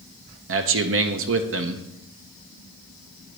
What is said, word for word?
Now Chiu Ming was with them.